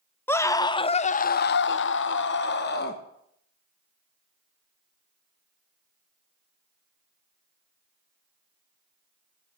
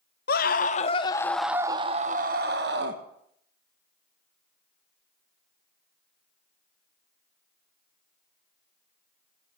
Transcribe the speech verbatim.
(no speech)